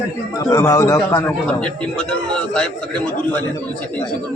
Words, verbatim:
भाव धक्का नको. टीम बद्दल साहेब सगळे मजुरीवाले आहेत.